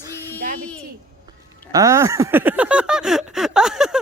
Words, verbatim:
Ah.